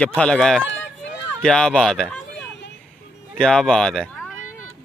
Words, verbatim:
जफ्फा लगा है। क्या बात है, क्या बात है।